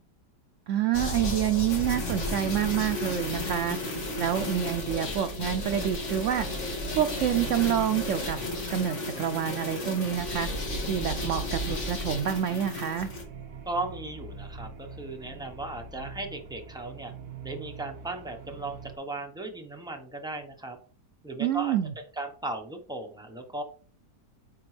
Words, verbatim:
อาไอเดียนี้น่าสนใจมากๆเลยนะคะแล้วมีไอเดียพวกงานประดิษฐ์หรือว่าพวกเกมจำลองเกี่ยวกับกำเนิดจักรวาลอะไรพวกนี้นะคะที่แบบเหมาะกับเด็กประถมบ้างไหมอะคะก็มีอยู่นะครับก็คือแนะนำว่าอาจจะให้เด็กๆเขาเนี่ยได้มีการปั้นแบบจำลองจักรวาลด้วยดินน้ำมันก็ได้นะครับหรือไม่อืมก็อาจจะเป็นการเป่าลูกโป่งอะแล้วก็